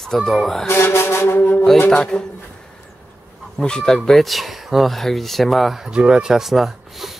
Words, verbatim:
stodołę. Ale i tak musi tak być. No jak widzicie, ma dziura ciasna.